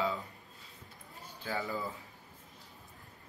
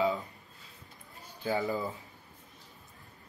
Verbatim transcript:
ચાલો